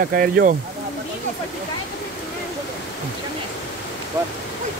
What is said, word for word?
a caer yo.